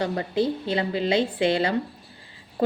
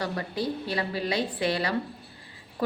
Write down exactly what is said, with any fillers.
கொம்பட்டி, Ilampillai, Salem.